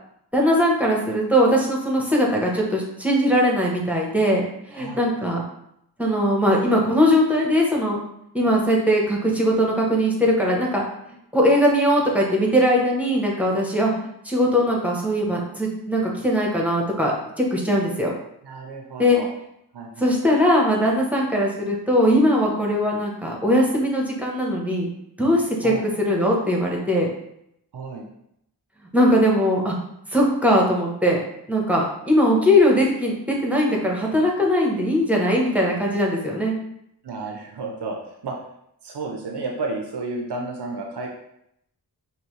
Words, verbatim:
旦那さんからすると、私のその姿がちょっと信じられないみたいで、なんか、その、まあ、今この状態で、その、今そうやってかく仕事の確認してるから、なんか、こう映画見ようとか言って見てる間に、なんか私、あ、仕事なんかそういえば、つなんか来てないかなとかチェックしちゃうんですよ。で、そしたら、まあ、旦那さんからすると、今はこれはなんかお休みの時間なのに、どうしてチェックするのって言われて、なんかでも、あ、そっかと思って、なんか今お給料出てき出てないんだから働かないんでいいんじゃないみたいな感じなんですよね。